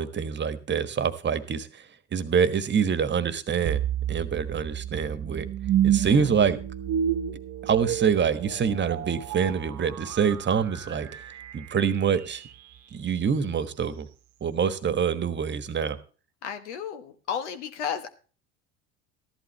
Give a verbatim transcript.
and things like that. So I feel like it's it's bet it's easier to understand and better to understand. But it seems like I would say like you say you're not a big fan of it, but at the same time, it's like you pretty much you use most of them. Well, most of the uh, new ways now. I do, only because